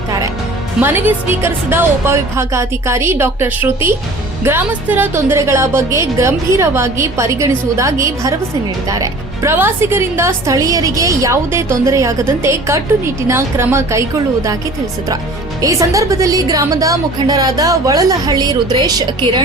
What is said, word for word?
ಮನವಿ ಸ್ವೀಕರಿಸಿದ ಉಪವಿಭಾಗಾಧಿಕಾರಿ ಡಾಕ್ಟರ್ ಶ್ರುತಿ ಗ್ರಾಮಸ್ಥರ ತೊಂದರೆಗಳ ಬಗ್ಗೆ ಗಂಭೀರವಾಗಿ ಪರಿಗಣಿಸುವುದಾಗಿ ಭರವಸೆ ನೀಡಿದ್ದಾರೆ. ಪ್ರವಾಸಿಗರಿಂದ ಸ್ಥಳೀಯರಿಗೆ ಯಾವುದೇ ತೊಂದರೆಯಾಗದಂತೆ ಕಟ್ಟುನಿಟ್ಟಿನ ಕ್ರಮ ಕೈಗೊಳ್ಳುವುದಾಗಿ ತಿಳಿಸಿದರು. ಈ ಸಂದರ್ಭದಲ್ಲಿ ಗ್ರಾಮದ ಮುಖಂಡರಾದ ವಳಲಹಳ್ಳಿ ರುದ್ರೇಶ್, ಕಿರಣ್